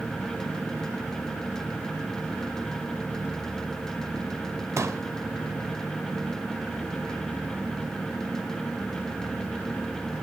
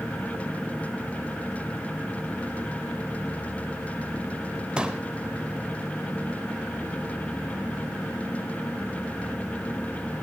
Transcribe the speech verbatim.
(no speech)